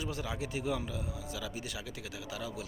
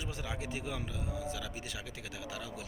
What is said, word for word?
বছর আগে থেকেও আমরা যারা বিদেশ আগে থেকে থাকে তারাও বলে